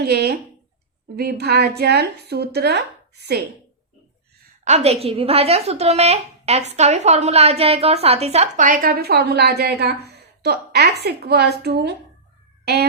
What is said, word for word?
विभाजन सूत्र से। अब देखिए विभाजन सूत्र में x का भी फॉर्मूला आ जाएगा और साथ ही साथ पाई का भी फॉर्मूला आ जाएगा। तो x इक्वल्स टू